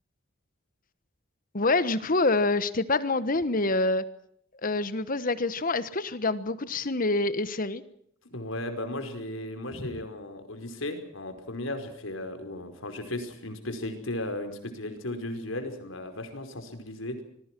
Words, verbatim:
Ouais, du coup, euh, je t'ai pas demandé, mais euh, euh, je me pose la question, est-ce que tu regardes beaucoup de films et, et séries? Ouais, bah moi j'ai moi j'ai en- au lycée en première j'ai fait euh, ou- enfin j'ai fait une spécialité euh, une spécialité audiovisuelle et ça m'a vachement sensibilisé.